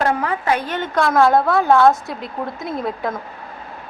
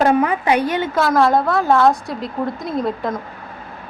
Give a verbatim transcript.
அப்புறமா தையலுக்கான அளவாக லாஸ்ட் இப்படி கொடுத்து நீங்கள் வெட்டணும்.